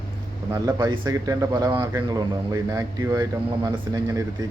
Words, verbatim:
അപ്പോൾ നല്ല പൈസ കിട്ടേണ്ട പല മാർഗ്ഗങ്ങളുണ്ട്. നമ്മൾ ഇനാക്റ്റീവായിട്ട് നമ്മളെ മനസ്സിനെ ഇങ്ങനെ ഇരുത്തി